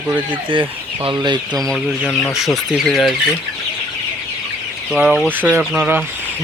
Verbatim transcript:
করে দিতে পারলে একটু মুরগির জন্য স্বস্তি ফিরে আসবে। তো আর অবশ্যই আপনারা